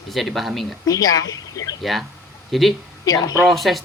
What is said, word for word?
Bisa dipahami nggak? Iya. Ya. Jadi ya. Memproses